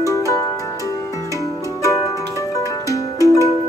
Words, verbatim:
(no speech)